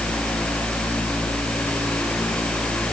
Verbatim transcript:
(no speech)